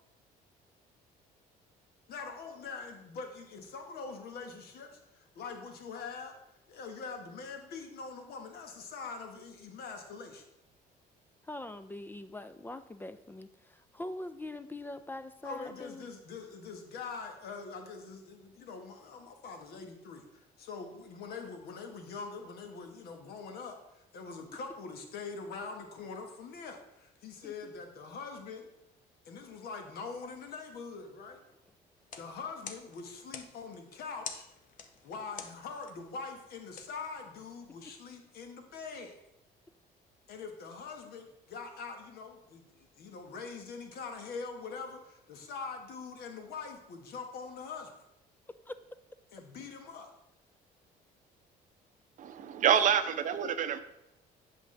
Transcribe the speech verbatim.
Now, now, but in, in some of those relationships, like what you have, you know, you have the man beating on the woman. That's the sign of emasculation. Hold on, B E. Walk it back for me. Who was getting beat up by the side? Oh, this, this, this, this guy, uh, I guess, this, you know, my, my father's eighty-three. So when they were when they were younger, when they were, you know, growing up, there was a couple that stayed around the corner from them. He said that the husband, and this was like known in the neighborhood, right? The husband would sleep on the couch while her, the wife and the side dude would sleep in the bed. And if the husband got out, you know, you know, raised any kind of hell, whatever, the side dude and the wife would jump on the husband and beat him up. Y'all laughing, but that would have been a